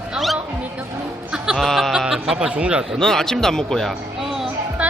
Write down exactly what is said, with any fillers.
아, 밥한 종자 더. 넌 아침도 안 먹고야. 어,